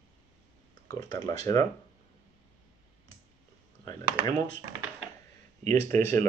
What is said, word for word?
cortar la seda. Ahí la tenemos. Y este es el